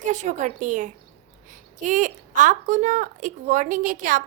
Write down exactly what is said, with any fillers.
क्या शो करती हैं कि आपको ना एक वार्निंग है कि आप